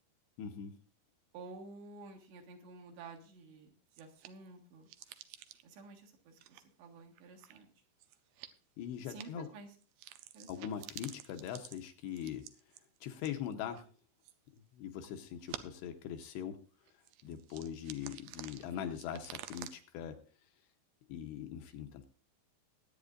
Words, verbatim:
Uhum. Ou, enfim, eu tento mudar de, de assunto. Mas realmente essa coisa que você falou é interessante. E já Sim, tem al- mais alguma crítica dessas que te fez mudar e você sentiu que você cresceu depois de, de analisar essa crítica e, enfim, tá?